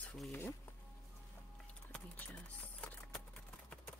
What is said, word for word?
for you. Let me just